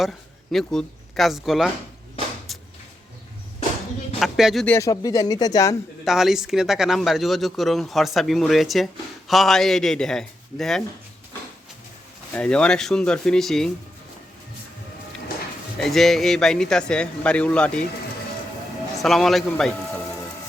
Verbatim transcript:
নিখুঁত কাঁচগোলা। আপনি যদি এসব ডিজাইন নিতে চান তাহলে স্ক্রিনে থাকা নাম্বারে যোগাযোগ করুন। হোয়াটসঅ্যাপ ইমো রয়েছে। হ্যাঁ হ্যাঁ এইটা এইটা হ্যাঁ দেখেন, এই যে অনেক সুন্দর ফিনিশিং। এই যে এই ভাই নিতে আছে বাড়ি উল্লাটি। সালাম আলাইকুম ভাই।